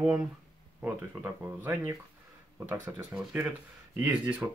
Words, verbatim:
Вот, то есть вот такой вот задник, вот так, соответственно, вот перед. И есть здесь вот